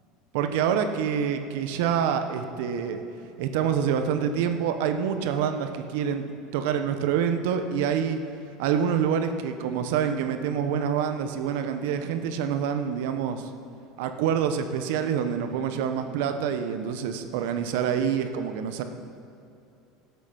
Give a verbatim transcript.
Porque ahora que, que ya este, estamos hace bastante tiempo, hay muchas bandas que quieren tocar en nuestro evento y hay algunos lugares que, como saben que metemos buenas bandas y buena cantidad de gente, ya nos dan, digamos, acuerdos especiales donde nos podemos llevar más plata y entonces organizar ahí es como que nos